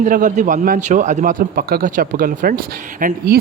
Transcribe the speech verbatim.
Indira Gandhi one man show అది మాత్రం పక్కగా చెప్పగలను ఫ్రెండ్స్. అండ్ ఈ